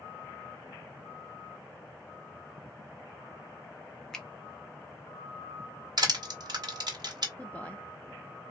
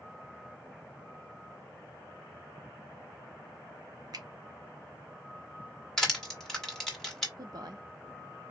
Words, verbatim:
Goodbye.